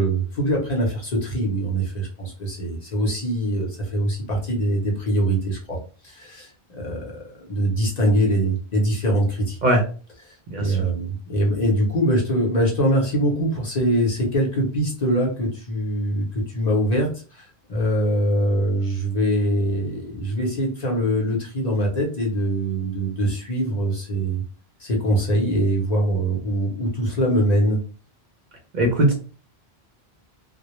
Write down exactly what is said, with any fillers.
Faut que j'apprenne à faire ce tri, oui, en effet, je pense que c'est c'est aussi, heu, ça fait aussi partie des des priorités, je crois, heu, de distinguer les les différentes critiques Ouais, bien et sûr. hem et et du coup, bah, je te bah, je te remercie beaucoup pour ces ces quelques pistes-là que tu que tu m'as ouvertes. Heu, je vais je vais essayer de faire le le tri dans ma tête et de de de suivre ces ces conseils et voir, heu, où où tout cela me mène. Bah, écoute